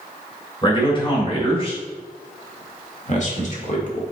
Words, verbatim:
Regular town raters? Asked Mister Claypool.